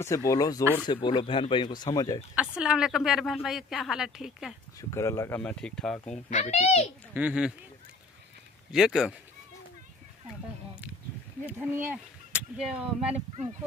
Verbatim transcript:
से बोलो, जोर से बोलो, बहन भाइयों को समझ आए। अस्सलाम वालेकुम प्यारे बहन भाई, क्या हाल है? ठीक है, शुक्र अल्लाह का, मैं ठीक ठाक हूँ, मैं भी ठीक हूँ। हम्म ये क्या? ये धनिया जो मैंने